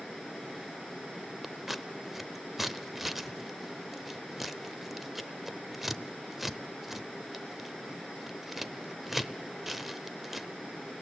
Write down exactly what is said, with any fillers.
(no speech)